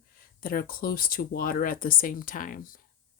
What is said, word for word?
that are close to water at the same time.